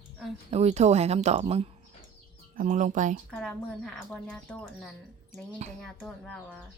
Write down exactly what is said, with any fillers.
แล้วกูโทรให้คำตอบมึงแล้วมึงลงไปคาราเมินหาบอลยาโต้นั่นได้ยินแต่ยาโต้ว่าว่า